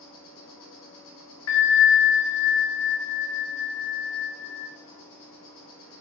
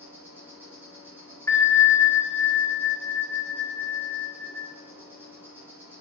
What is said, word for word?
(no speech)